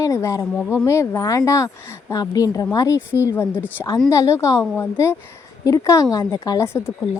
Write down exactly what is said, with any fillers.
எனக்கு வேறு முகமே வேண்டாம் அப்படின்ற மாதிரி ஃபீல் வந்துடுச்சு. அந்த அளவுக்கு அவங்க வந்து இருக்காங்க அந்த கலசத்துக்குள்ளே.